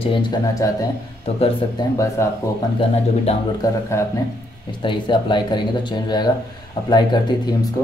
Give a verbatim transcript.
Change करना चाहते हैं तो कर सकते हैं। बस आपको ओपन करना जो भी डाउनलोड कर रखा है आपने, इस तरीके से अप्लाई करेंगे तो चेंज हो जाएगा। अप्लाई करते थीम्स को